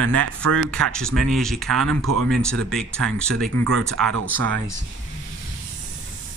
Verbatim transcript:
and net through, catch as many as you can and put them into the big tank so they can grow to adult size.